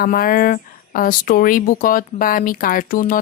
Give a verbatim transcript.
আমাৰ ষ্টৰি বুকত বা আমি কাৰ্টুনত